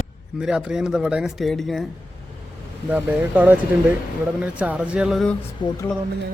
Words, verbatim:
ഇന്ന് രാത്രി ഞാൻ ഇവിടെ തന്നെ സ്റ്റേ അടിക്കണേ. എന്താ ബാഗൊക്കെ അവിടെ വെച്ചിട്ടുണ്ട്. ഇവിടെ പിന്നെ ഒരു ചാർജ് ചെയ്യാനുള്ളൊരു സ്പോട്ടുള്ളതുകൊണ്ട് ഞാൻ